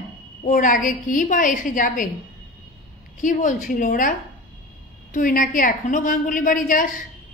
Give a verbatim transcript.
ওর আগে কি বা এসে যাবে? কি বলছিল ওরা? তুই নাকি এখনো গাঙ্গুলি বাড়ি যাস?